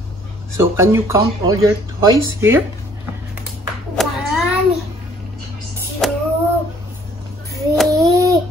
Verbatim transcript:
So can you count all your toys here? One, two, three.